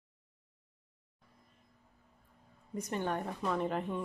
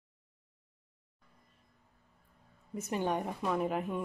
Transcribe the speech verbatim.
बिस्मिल्लाहिर्रहमानिर्रहीम।